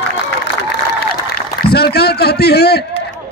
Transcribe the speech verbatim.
सरकार कहती है